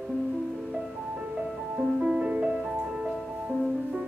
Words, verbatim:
(no speech)